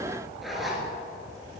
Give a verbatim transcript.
(no speech)